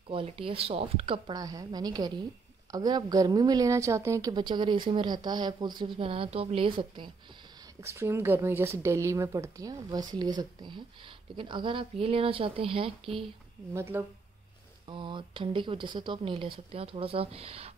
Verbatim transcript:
Quality है, soft कपड़ा है। मैं नहीं कह रही, अगर आप गर्मी में लेना चाहते हैं कि बच्चा अगर एसी में रहता है फुल स्लीव्स पहनाना है तो आप ले सकते हैं। एक्सट्रीम गर्मी जैसे दिल्ली में पड़ती है वैसे ले सकते हैं। लेकिन अगर आप ये लेना चाहते हैं कि मतलब ठंडी की वजह से, तो आप नहीं ले सकते हैं। थोड़ा सा